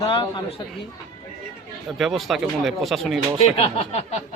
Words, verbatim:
ব্যবস্থা কেমন, প্রশাসনিক ব্যবস্থা কেমন?